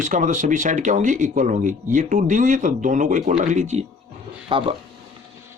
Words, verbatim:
इसका मतलब सभी साइड क्या होंगी, इक्वल होंगी। ये टू दी हुई है तो दोनों को इक्वल रख लीजिए। अब